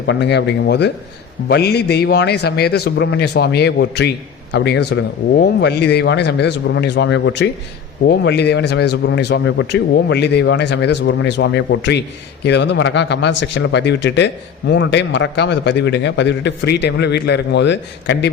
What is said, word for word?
பண்ணுங்க அப்படிங்கும்போது வள்ளி தெய்வானை சமேத சுப்பிரமணிய சுவாமியே போற்றி அப்படிங்கிறத சொல்லுங்கள். ஓம் வள்ளி தெய்வானை சமேத சுப்பிரமணிய சுவாமியை போற்றி, ஓம் வள்ளி தெய்வானை சமேத சுப்பிரமணிய சுவாமியை போற்றி, ஓம் வள்ளி தெய்வானை சமேத சுப்பிரமணிய சுவாமியை போற்றி. இதை வந்து மறக்காம கமெண்ட் செக்ஷனில் பதிவிட்டுட்டு மூணு டைம் மறக்காமல் இதை பதிவிடுங்க. பதிவிட்டுட்டு ஃப்ரீ டைமில் வீட்டில் இருக்கும்போது கண்டிப்பாக